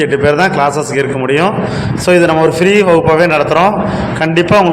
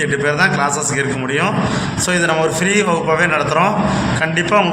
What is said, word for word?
எட்டு பேர் தான் கிளாஸஸ்க்கு இருக்க முடியும். ஸோ இது நம்ம ஒரு ஃப்ரீ வகுப்பாகவே நடத்துகிறோம். கண்டிப்பாக